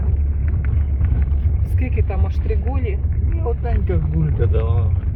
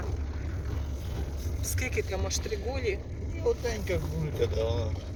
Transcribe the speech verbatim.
Скільки там аж три голі? Одненька гулька, да.